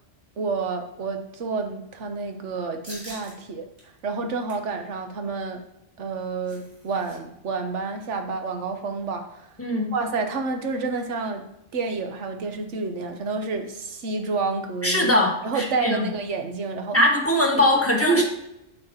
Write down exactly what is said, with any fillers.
我我坐他那个地下铁，然后正好赶上他们呃晚晚班下班晚高峰吧。哇嗯，塞，他们就是真的像电影还有电视剧里那样，全都是西装革履，是的，然后是这样。戴个那个眼镜，然后拿个公文包可正式。